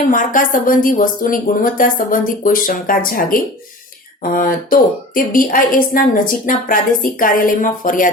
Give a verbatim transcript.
માર્કા સંબંધી વસ્તુની ગુણવત્તા સંબંધી કોઈ શંકા જાગે તો તે બીઆઈએસ ના નજીકના પ્રાદેશિક કાર્યાલયમાં ફરિયાદ